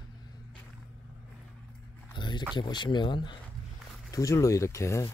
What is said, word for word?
이렇게 보시면 두 줄로 이렇게